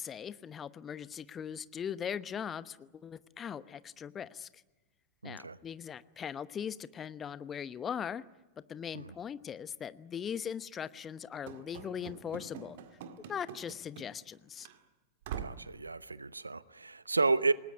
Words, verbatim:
safe and help emergency crews do their jobs without extra risk. Now, okay. the exact penalties depend on where you are, but the main point is that these instructions are legally enforceable, not just suggestions. Gotcha. Yeah, I figured so. So it